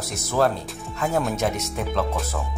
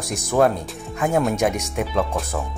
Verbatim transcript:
si suami hanya menjadi stapler kosong.